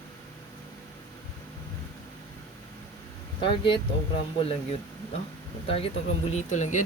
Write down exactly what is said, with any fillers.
Target o crumble lang yun, no? Target o crumble lang yun.